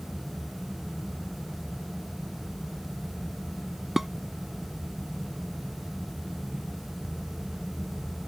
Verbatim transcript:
(no speech)